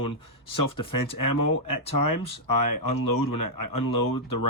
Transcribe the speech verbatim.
self-defense ammo at times. I unload when I, I unload the